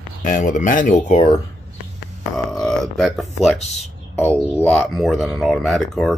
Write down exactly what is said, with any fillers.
And with a manual car, uh, that deflects a lot more than an automatic car.